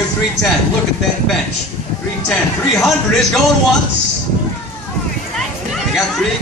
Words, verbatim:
three ten, look at that bench. three ten, three hundred is going once. They got three.